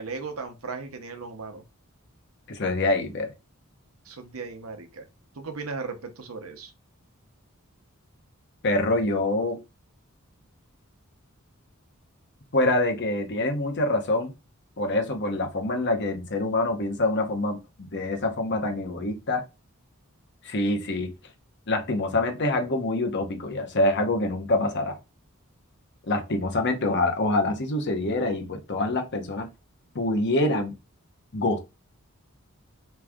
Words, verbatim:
el ego tan frágil que tienen los humanos. Eso es de ahí, ¿verdad? Eso es de ahí, marica. ¿Tú qué opinas al respecto sobre eso? Perro, yo, fuera de que tienes mucha razón por eso, por la forma en la que el ser humano piensa de una forma, de esa forma tan egoísta, sí, sí. Lastimosamente es algo muy utópico ya, o sea, es algo que nunca pasará. Lastimosamente, ojalá, ojalá si sucediera y pues todas las personas pudieran gozar